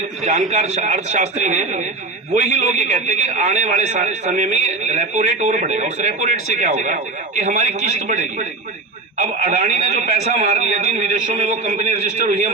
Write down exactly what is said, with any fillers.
जानकार अर्थशास्त्री हैं, वही लोग ये कहते हैं कि आने वाले समय में रेपो रेट और बढ़ेगा। उस रेपो रेट से क्या होगा कि हमारी किस्त बढ़ेगी। अब अडानी ने जो पैसा मार लिया, जिन विदेशों में वो कंपनी रजिस्टर हुई है,